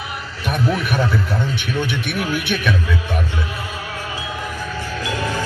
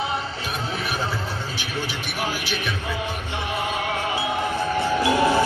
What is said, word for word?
তার মন খারাপের কারণ ছিল যে তিনি নিজে কেন গ্রেপ্তার হলেন।